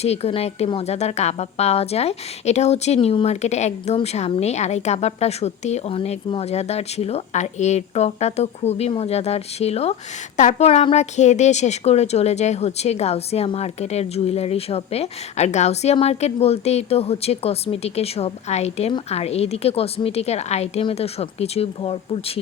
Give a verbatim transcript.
এখানে একটি মজাদার কাবাব পাওয়া যায়। এটা হচ্ছে নিউ মার্কেটে একদম সামনে। আর এই কাবাবটা সত্যি অনেক মজাদার ছিল, আর এর টকটা তো খুবই মজাদার ছিল। তারপর আমরা খেয়ে দিয়ে শেষ করে চলে যাই হচ্ছে গাউসিয়া মার্কেটের জুয়েলারি শপে। আর গাউসিয়া মার্কেট বলতেই তো হচ্ছে কসমেটিকের সব আইটেম, আর এইদিকে কসমেটিকের আইটেমে তো সব কিছুই ভরপুর ছিল।